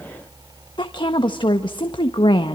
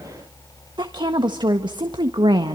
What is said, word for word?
That cannibal story was simply grand.